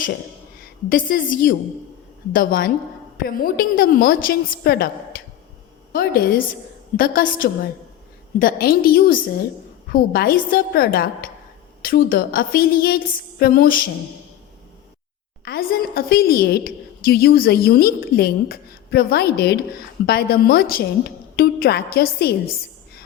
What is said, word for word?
This is you, the one promoting the merchant's product. Third is the customer, the end user who buys the product through the affiliate's promotion. As an affiliate, you use a unique link provided by the merchant to track your sales.